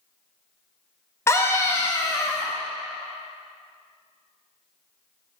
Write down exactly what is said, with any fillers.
(no speech)